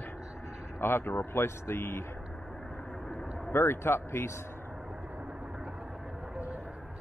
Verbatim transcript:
I'll have to replace the very top piece